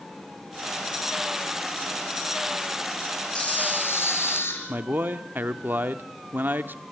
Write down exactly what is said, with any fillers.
"My boy," I replied, "when I